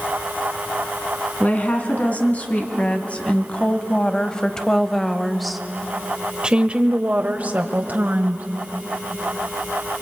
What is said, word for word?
Lay half a dozen sweetbreads in cold water for twelve hours, changing the water several times.